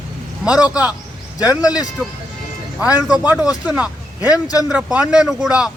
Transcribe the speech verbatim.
మరొక జర్నలిస్టు ఆయనతో పాటు వస్తున్న హేమచంద్ర పాండేను కూడా